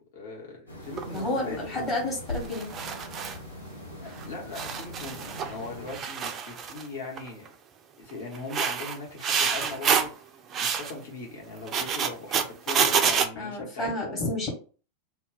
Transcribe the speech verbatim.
آآ ما هو الحد الأدنى ستة آلاف جنيه. لأ، لأ أكيد هو دلوقتي في يعني لإن هم عندهم هناك الحد الأدنى برضه مش رقم كبير، يعني لو جيتِ لو حسبتِ له المعيشة آه، فاهمة، بتاعتهم بس مش